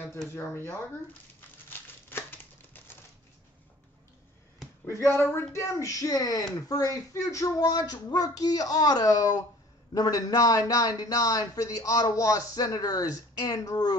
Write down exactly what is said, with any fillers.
Panthers, Jaromir Jagr. We've got a redemption for a Future Watch rookie auto, number to nine ninety-nine for the Ottawa Senators, Andrew